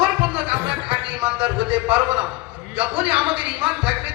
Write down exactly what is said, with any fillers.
আমরা খাঁটি ইমানদার হতে পারবো না। যখনই আমাদের ইমান থাকবে